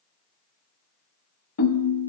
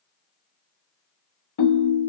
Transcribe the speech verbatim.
(no speech)